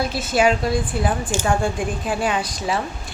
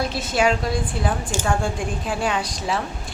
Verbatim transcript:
কালকে শেয়ার করেছিলাম যে দাদাদের এখানে আসলাম।